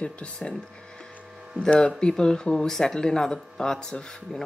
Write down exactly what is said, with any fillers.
to send. The people who settled in other parts of, you know,